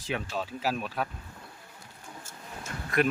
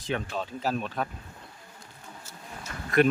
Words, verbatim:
เชื่อมต่อถึงกันหมดครับขึ้น